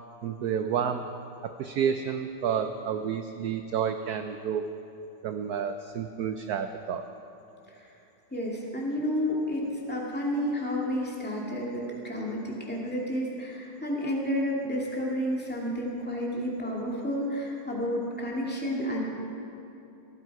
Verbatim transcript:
into a warm appreciation for how easily joy can grow from a simple shared thought. Yes, and you know, it's uh, funny how we started with dramatic abilities and ended up discovering something quietly powerful about connection and